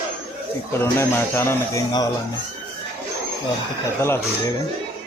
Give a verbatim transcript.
ఇక్కడ ఉన్నాయి మా ఛానల్కి ఏం కావాలని పెద్దలాటలు లేవు.